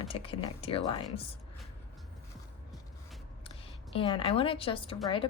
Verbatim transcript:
to connect your lines. And I want to just right